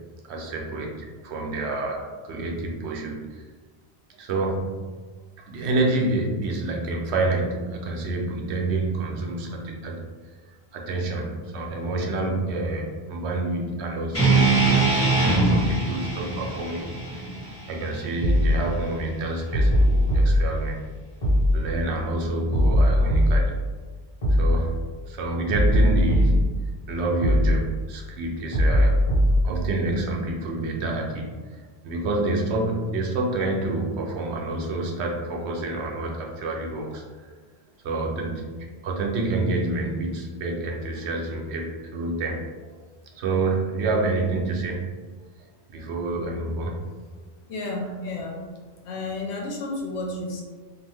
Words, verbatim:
as separate from their creative pursuit. So the energy i- is like infinite. I can say pretending consumes at- at- attention, some emotional uh, bandwidth, and also most of people stop performing. I can say they have no mental space to experiment, learn, and also grow ironically. So, so rejecting the love your job script is uh, often makes some people better at it because they stop they stop trying to perform and also start focusing on what actually works. So authentic, authentic engagement beats fake enthusiasm ev- every time. So do you have anything to say before I move on? Yeah, yeah. Uh, in addition to what you said,